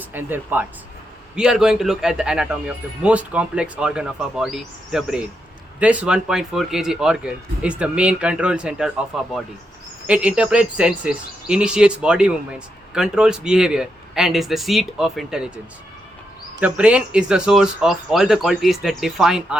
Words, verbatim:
and their parts. We are going to look at the anatomy of the most complex organ of our body, the brain. This one point four kilogram organ is the main control center of our body. It interprets senses, initiates body movements, controls behavior, and is the seat of intelligence. The brain is the source of all the qualities that define our